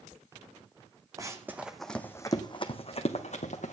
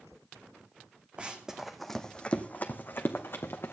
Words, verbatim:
(no speech)